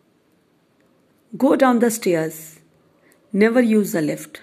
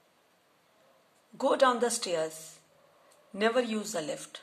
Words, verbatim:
Go down the stairs. Never use the lift.